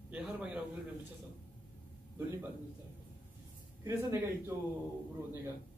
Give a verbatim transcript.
예, 하루방이라고 그걸 미쳐서 놀림받는 줄 알고. 그래서 내가 이쪽으로 내가